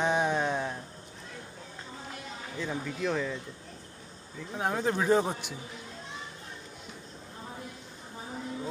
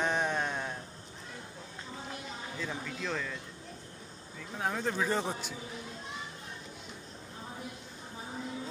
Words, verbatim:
এরকম ভিডিও হয়ে গেছে। আমি তো ভিডিও করছি।